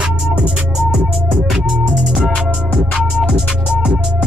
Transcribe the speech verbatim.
(no speech)